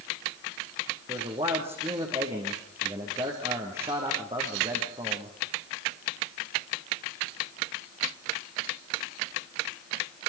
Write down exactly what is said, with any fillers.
There was a wild scream of agony, and then a dark arm shot up above the red foam.